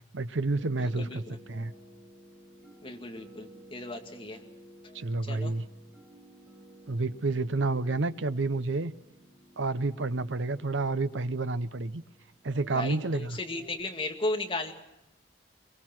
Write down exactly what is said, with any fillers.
But फिर भी उसे बिल्कुल, महसूस कर बिल्कुल। सकते हैं। बिल्कुल, बिल्कुल। ये तो बात सही है। चलो चलो। भाई, अभी क्विज इतना हो गया ना कि अभी मुझे और भी पढ़ना पड़ेगा, थोड़ा और भी पहेली बनानी पड़ेगी। ऐसे काम भाई नहीं चलेगा। तुमसे जीतने के लिए मेरे को निकाल